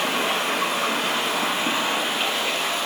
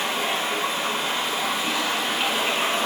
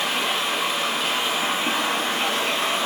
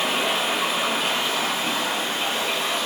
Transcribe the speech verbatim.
(no speech)